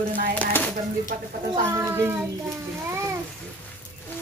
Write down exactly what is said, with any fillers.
naik-naik ke lipat-lipat sambil gini.